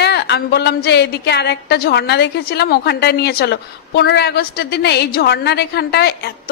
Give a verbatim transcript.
আমি বললাম যে এদিকে আর একটা ঝর্ণা দেখেছিলাম, ওখানটায় নিয়ে চলো। পনেরোই আগস্টের দিনে এই ঝর্ণার এখানটায় এত